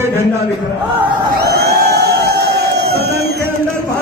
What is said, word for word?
झंडा दिख रहा है।